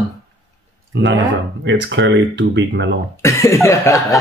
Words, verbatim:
None yeah. of them. It's clearly too big melon. Yeah.